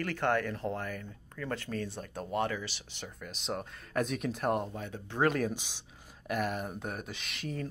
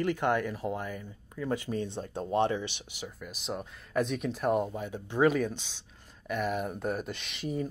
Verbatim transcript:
Pilikai in Hawaiian pretty much means like the water's surface. So as you can tell by the brilliance and the, the sheen